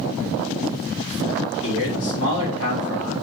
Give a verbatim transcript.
Here, the smaller tap frog